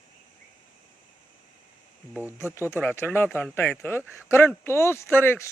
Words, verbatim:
बौद्धत्व तर आचरणात आणता येतं, कारण तोच तर एक